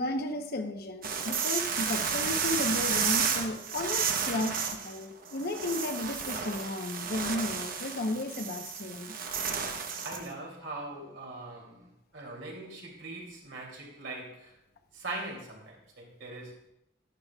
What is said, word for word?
and a resolution. Because the painting will be long, so almost close. You may think that it is pretty long, but no, it is only a Sebastian. I love how um, you know, like she treats magic like science sometimes. Like there is